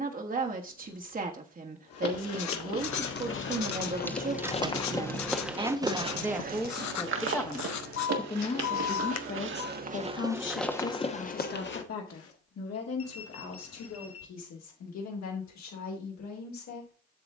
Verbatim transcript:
not allow it to be said of him that he voted for criminal rehabilitation and he must therefore support the government. Genaamd was Beatles that found Shepard and to start the Baghdad. Noureddin took out two gold pieces and giving them to Shah Ibrahim said,